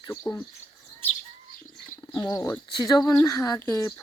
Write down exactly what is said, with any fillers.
조금 뭐 지저분하게